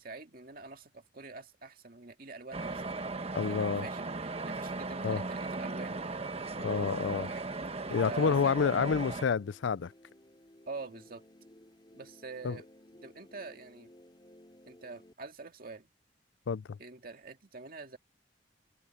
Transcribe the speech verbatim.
ساعدني ان انا انسق افكاري أس- احسن وينقي لي الوان احسن. انا كنت الله. فاشل، انا فاشل جدا في اه تنقية الالوان. اه اه يعتبر هو بس عامل عامل مساعد بيساعدك. اه بالظبط. بس طب آه، طب انت يعني، انت عايز اسالك سؤال. اتفضل. انت الحاجات اللي بتعملها